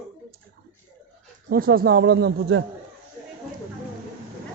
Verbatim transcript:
Ну, сейчас на обратном пути.